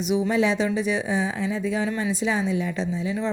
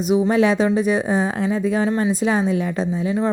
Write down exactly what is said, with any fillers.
Zoom അല്ലാത്തതുകൊണ്ട് അങ്ങനെ അധികം അവന് മനസ്സിലാകുന്നില്ല കേട്ടോ. എന്നാലും